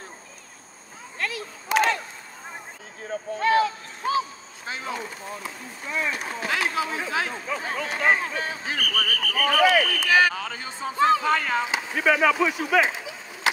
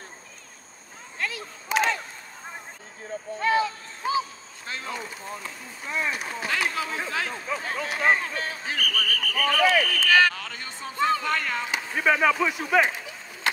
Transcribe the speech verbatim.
Ready? Right. Get up on there. Stay low. There you go, E J. Go, go, stop. Get him, boy. There you go. Out of here, something. Pie out. He better not push you back.